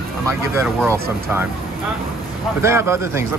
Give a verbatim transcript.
I might give that a whirl sometime. But they have other things.